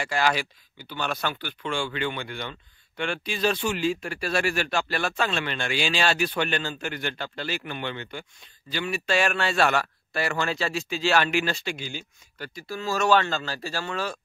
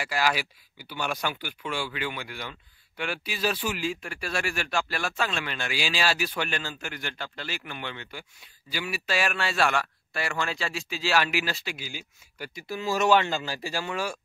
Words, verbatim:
काय आहेत मी तुम्हाला सांगतोच पुढं व्हिडिओमध्ये जाऊन. तर ती जर सोडली तर त्याचा रिझल्ट आपल्याला चांगला मिळणार आहे. येण्या आधी सोडल्यानंतर रिझल्ट आपल्याला एक नंबर मिळतोय. जमिनीत तयार नाही झाला, तयार होण्याच्या आधीच त्याची अंडी नष्ट गेली तर तिथून मोहर वाढणार नाही. त्याच्यामुळं